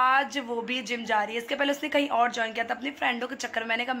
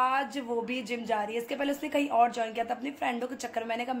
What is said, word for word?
आज वो भी जिम जा रही है। इसके पहले उसने कहीं और ज्वाइन किया था अपनी फ्रेंडों के चक्कर में। मैंने कहा